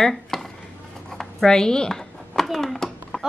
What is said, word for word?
right? Yeah.